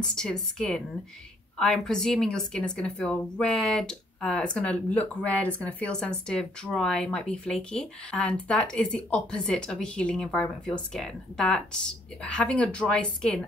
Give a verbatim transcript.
sensitive skin, I'm presuming your skin is going to feel red, uh, it's going to look red, it's going to feel sensitive, dry, might be flaky, and that is the opposite of a healing environment for your skin. That having a dry skin